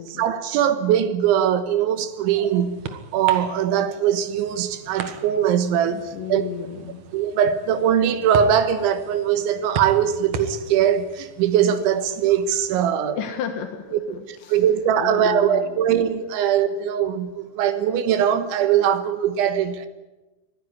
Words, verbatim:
such a big uh, you know screen or uh, that was used at home as well. That screen, but the only drawback in that one was that no, I was little scared because of that snake's uh, because uh, while while going uh, you know while moving around I will have to look at it